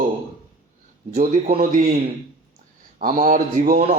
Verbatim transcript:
যদি কোনো দিন আমার জীবন